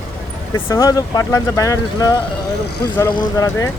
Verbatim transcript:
ते सहज पाटलांचं बॅनर दिसलं, खुश झालो म्हणून जरा ते